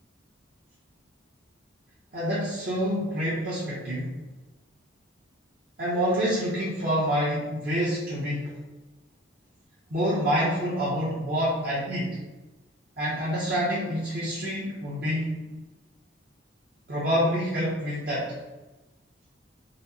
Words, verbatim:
And that's so great perspective. I'm always looking for my ways to be more mindful about what I eat, and understanding its history would be probably help with that.